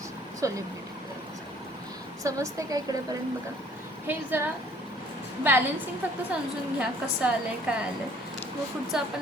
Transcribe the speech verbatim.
Solubility करायचं. समजते का इकडेपर्यंत? बघा हे जरा बॅलन्सिंग फक्त समजून घ्या कसं आलं आहे काय आलं आहे. मग पुढचं आपण